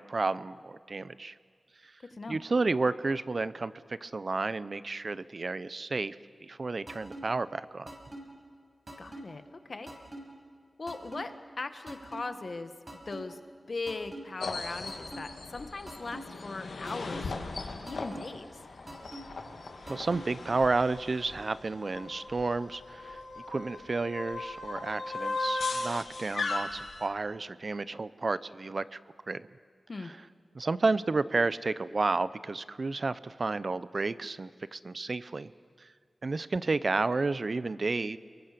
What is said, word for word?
problem or damage. Good to know. Utility workers will then come to fix the line and make sure that the area is safe before they turn the power back on. Got it. Okay. Well, what actually causes those big power outages that sometimes last for hours, even days? Well, some big power outages happen when storms, equipment failures, or accidents knock down lots of wires or damage whole parts of the electrical grid. Hmm. And sometimes the repairs take a while because crews have to find all the breaks and fix them safely. And this can take hours or even days